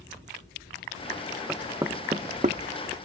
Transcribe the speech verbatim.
(no speech)